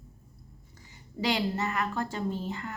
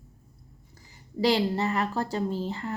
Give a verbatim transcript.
เด่นนะคะก็จะมีห้า